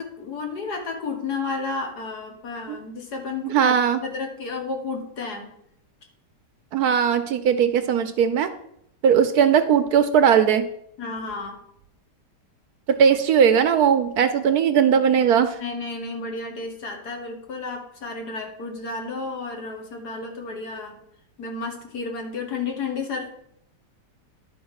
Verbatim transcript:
वो नहीं रहता कूटने वाला, अ, प- जिससे अपन हाँ अदरक की अ, वो कूटते हैं। हाँ, ठीक है ठीक है, समझ गई मैं। फिर उसके अंदर कूट के उसको डाल दे। हाँ हाँ। तो टेस्टी होएगा ना वो? ऐसा तो नहीं कि गंदा बनेगा? नहीं नहीं नहीं, बढ़िया टेस्ट आता है बिल्कुल। आप सारे ड्राई फ्रूट्स डालो और वो सब डालो तो बढ़िया एकदम मस्त खीर बनती है, और ठंडी ठंडी सर्व